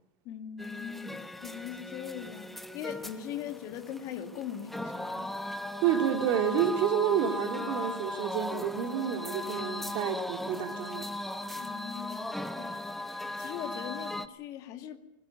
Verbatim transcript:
嗯，因为你是因为觉得跟他有共鸣。对对对，就是平时那种啊，就不能学习这样，有些那种就跟带着你打仗。其实我觉得那个剧还是